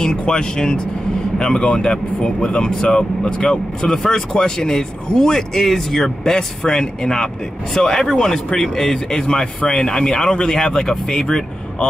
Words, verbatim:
questions, and I'm gonna go in depth with them, so let's go. So the first question is, who is your best friend in optic? So everyone is pretty is is my friend. I mean, I don't really have like a favorite.